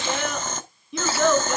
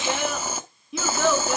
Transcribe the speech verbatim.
Well, you go,